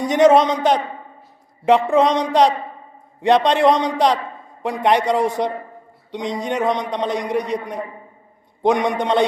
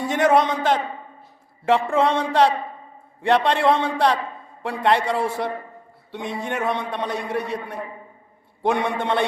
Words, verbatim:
engineer व्हा म्हणतात, doctor व्हा म्हणतात, व्यापारी व्हा म्हणतात, पण काय करावं सर, तुम्ही इंजिनियर व्हा म्हणता, मला इंग्रजी येत नाही, कोण म्हणतं मला